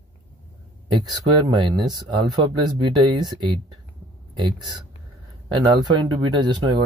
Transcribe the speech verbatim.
x square minus alpha plus beta is eight x, and alpha into beta just now I got